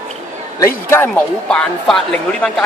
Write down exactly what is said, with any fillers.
你而家係冇辦法令到呢班街